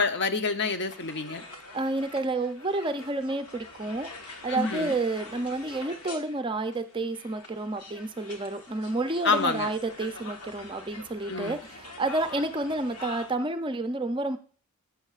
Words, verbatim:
வரிகள்னா எத சொல்லுவீங்க? அ எனக்கு அதில ஒவ்வொரு வரிகளுமே பிடிக்கும். அதாவது ம்ஹ்ம். நம்ம வந்து எழுத்தோடும் ஒரு ஆயுதத்தை சுமக்கிறோம் அப்படின்னு சொல்லி வரும். நம்ம மொழியோடும் ஒரு ஆமாங்க. ஆயுதத்தை சுமக்கிறோம் அப்படின்னு சொல்லிட்டு, ம். அதெல்லாம் எனக்கு வந்து நம்ம த தமிழ் மொழி வந்து ரொம்ப ரொம்ப